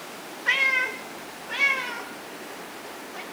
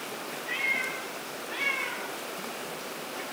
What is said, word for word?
(no speech)